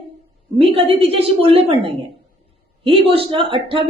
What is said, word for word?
मी कधी तिच्याशी बोलले पण नाहीये. ही गोष्ट अठ्ठावीस